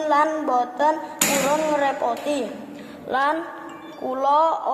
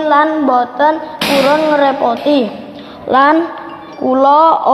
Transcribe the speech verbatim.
lan boten purun ngrepoti lan kula